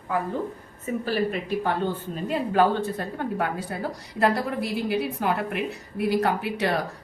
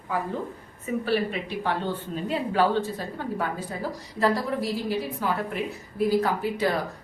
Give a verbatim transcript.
పళ్ళు simple and pretty పళ్ళు వస్తుందండి. అండ్ బ్లౌజ్ వచ్చేసరికి మనకి బాందిని స్టైల్లో ఇదంతా కూడా వీవింగ్ అయితే it's not a print, weaving complete